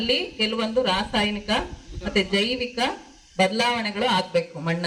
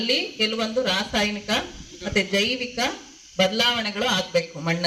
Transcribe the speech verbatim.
ಅಲ್ಲಿ ಕೆಲವೊಂದು ರಾಸಾಯನಿಕ ಮತ್ತೆ ಜೈವಿಕ ಬದಲಾವಣೆಗಳು ಆಗ್ಬೇಕು ಮಣ್ಣ